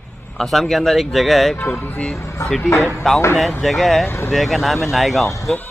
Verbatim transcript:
असम के अंदर एक जगह है, छोटी सी सिटी है, टाउन है, जगह है, जगह का नाम है नायगांव। तो